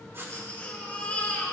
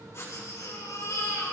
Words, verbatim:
(no speech)